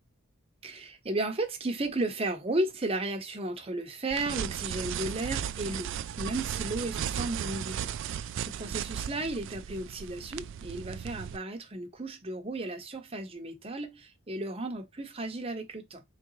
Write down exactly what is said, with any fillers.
Eh bien, en fait, ce qui fait que le fer rouille, c'est la réaction entre le fer, l'oxygène de l'air et l'eau, même si l'eau est sous forme d'humidité. Ce processus-là, il est appelé oxydation et il va faire apparaître une couche de rouille à la surface du métal et le rendre plus fragile avec le temps.